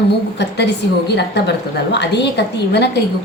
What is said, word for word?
ಮೂಗು ಕತ್ತರಿಸಿ ಹೋಗಿ ರಕ್ತ ಬರ್ತದಲ್ವ, ಅದೇ ಕತ್ತಿ ಇವನ ಕೈಗೂ